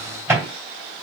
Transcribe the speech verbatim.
(no speech)